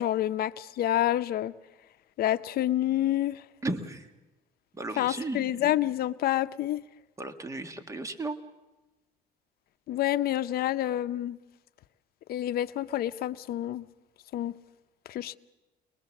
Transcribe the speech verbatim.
Genre le maquillage, euh, la tenue. Bah, l'homme Enfin, ce que aussi. les hommes, ils ont pas à payer. Bah, la tenue, il se la paye aussi, non? Ouais, mais en général, euh, les vêtements pour les femmes sont, sont plus chers.